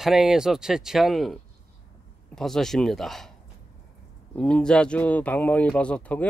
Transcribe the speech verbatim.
탄행에서 채취한 버섯입니다. 민자주 방망이 버섯하고요.